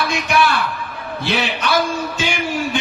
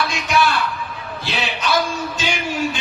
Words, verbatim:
ये अंतिम